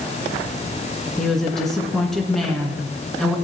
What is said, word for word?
He was a disappointed man. And